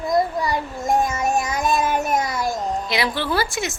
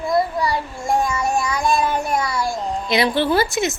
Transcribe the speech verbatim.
এরকম করে ঘুমাচ্ছিলিস